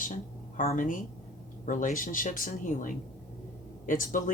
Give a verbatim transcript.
harmony, relationships, and healing. It's believed